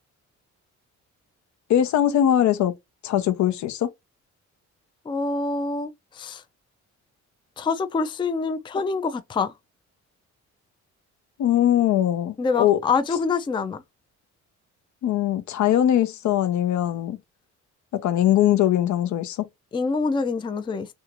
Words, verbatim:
일상생활에서 자주 볼 수 있어? 어 자주 볼 수 있는 편인 것 같아. 어, 근데 막 어, 아주 흔하진 않아. 음, 자연에 있어? 아니면 약간 인공적인 장소에 있어? 인공적인 장소에 있